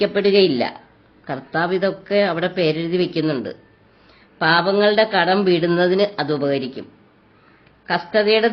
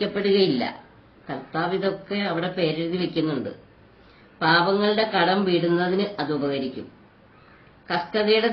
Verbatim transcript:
പ്പെടുകയില്ല. കർത്താവ് ഇതൊക്കെ അവിടെ പേരെഴുതി വെക്കുന്നുണ്ട്. പാപങ്ങളുടെ കടം വീടുന്നതിന് അത് ഉപകരിക്കും. കഷ്ടതയുടെ